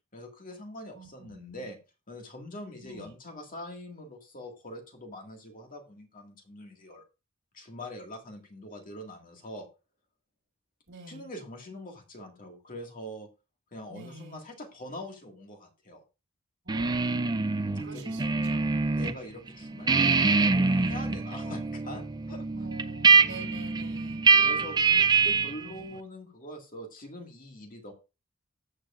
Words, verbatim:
그래서 크게 상관이 어. 없었는데 어 점점 이제 네. 연차가 쌓임으로써 거래처도 많아지고 하다 보니까는 점점 이제 열 주말에 연락하는 빈도가 늘어나면서 쉬는 네. 게 정말 쉬는 것 같지가 않더라고요. 그래서 그냥 어느 순간 네. 살짝 번아웃이 온 것 같아요. 음. 그러실 수 있죠. '내가 이렇게 주말 해야 되나?' 약간. 어. 네네네. 그래서 근데 그때 결론은 그거였어요. 지금 이 일이 너